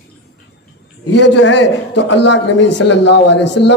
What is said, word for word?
ये जो है तो अल्लाह के नबी सल्लल्लाहु अलैहि वसल्लम